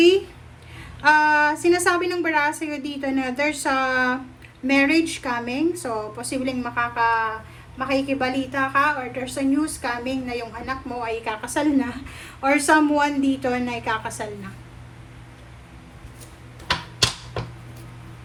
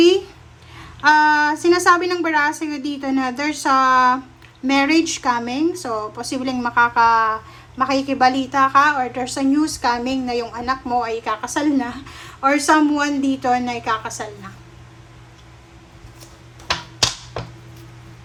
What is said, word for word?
Uh, sinasabi ng bara sa'yo dito na there's a marriage coming. So, posibleng makaka, makikibalita ka or there's a news coming na yung anak mo ay ikakasal na or someone dito na ikakasal na.